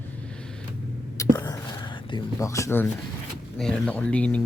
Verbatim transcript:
Ito yung box roll. Meron akong lining